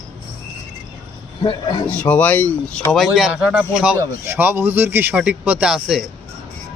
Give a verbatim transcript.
সবাই সবাই সব হুজুর কি সঠিক পথে আছে?